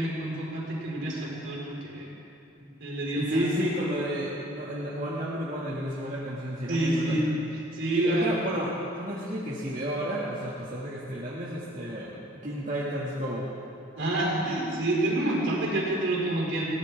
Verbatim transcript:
Un poco antes que murió ese actor, porque le dio Sí, sí, con lo de lo de la One Man with Wonder, creo que se llama la canción, sí, no me Sí, acuerdo. sí, sí, Y la- otra, bueno, una serie que sí veo ahora, o sea, a pesar de que estoy grande, es este Teen Titans Go. Ah, sí, tiene un montón de capítulos como que